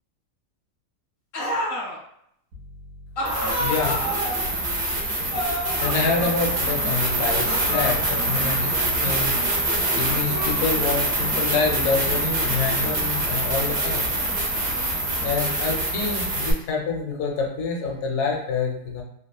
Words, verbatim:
Yeah, and I have about the like that community things. These people want people live without any random uh, all the time. And I think this happens because the pace of the life has become